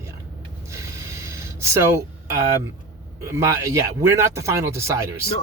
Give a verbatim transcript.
Yeah. So, um, my yeah, we're not the final deciders. No.